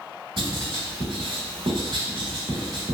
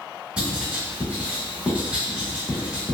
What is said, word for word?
(no speech)